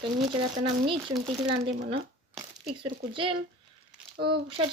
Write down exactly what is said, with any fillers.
Că niciodată n-am niciun tic la îndemână. Pixuri cu gel, uh, și